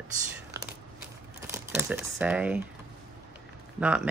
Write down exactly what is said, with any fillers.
Does it say? Not